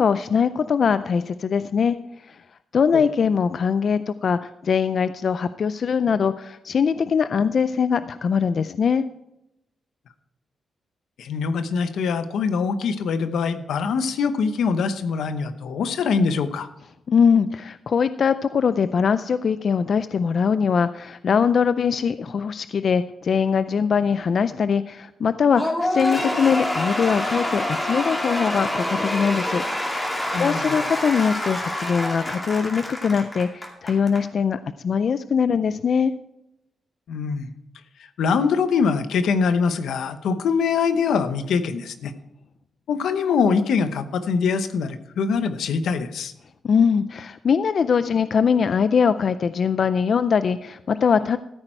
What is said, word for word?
をしないことが大切ですね。どんな意見も歓迎とか全員が一度発表するなど心理的な安全性が高まるんですね。遠慮がちな人や声が大きい人がいる場合、バランスよく意見を出してもらうにはどうしたらいいんでしょうか？うん、こういったところでバランスよく意見を出してもらうには、ラウンドロビン方式で全員が順番に話したり、または付箋に説明でアイデアを書いて集める方法が効果的なんです。こうすることによって発言が偏りにくくなって、多様な視点が集まりやすくなるんですね。うん。ラウンドロビンは経験がありますが、匿名アイデアは未経験ですね。他にも意見が活発に出やすくなる工夫があれば知りたいです。うん、みんなで同時に紙にアイデアを書いて順番に読んだり、またはた